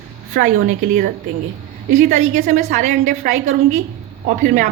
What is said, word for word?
Fry होने के लिए रख देंगे। इसी तरीके से मैं सारे अंडे फ्राई करूँगी और फिर मैं